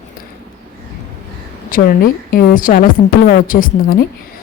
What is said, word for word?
చూడండి ఇది చాలా సింపుల్గా వచ్చేస్తుంది. కానీ